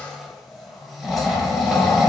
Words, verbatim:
(no speech)